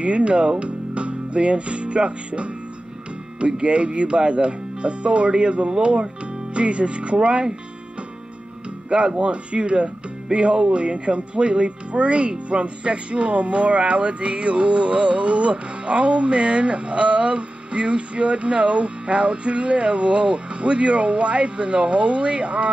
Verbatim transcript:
You know the instructions we gave you by the authority of the Lord Jesus Christ. God wants you to be holy and completely free from sexual immorality. Oh, all men of you should know how to live oh, with your wife in the holy honor.